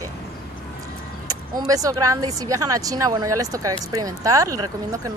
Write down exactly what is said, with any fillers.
Un beso grande y si viajan a China, bueno, ya les tocará experimentar. Les recomiendo que no